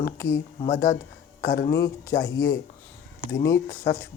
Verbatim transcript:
उनकी मदद करनी चाहिए। विनीत सच